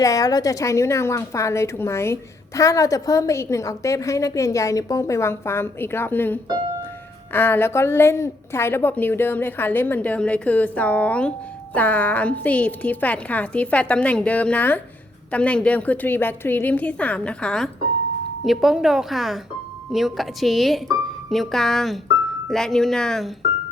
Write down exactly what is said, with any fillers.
แล้วเราจะใช้นิ้วนางวางฟาเลยถูกไหมถ้าเราจะเพิ่มไปอีกหนึ่งออกเทปให้นักเรียนย้ายนิ้วโป้งไปวางฟาอีกรอบหนึ่งอ่าแล้วก็เล่นใช้ระบบนิ้วเดิมเลยค่ะเล่นเหมือนเดิมเลยคือสองสามสี่ทีแฟตค่ะทีแฟตตำแหน่งเดิมนะตำแหน่งเดิมคือทรีแบ็กทรีริมที่สามนะคะนิ้วโป้งโดค่ะนิ้วชี้นิ้วกลางและนิ้วนาง